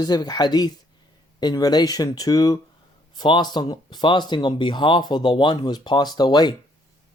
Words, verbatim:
specific hadith in relation to fasting, fasting on behalf of the one who has passed away.